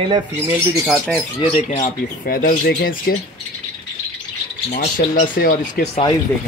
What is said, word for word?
Female भी दिखाते हैं। ये देखें आप, ये फेदर्स देखें इसके माशाल्लाह से, और इसके साइज़ देखें।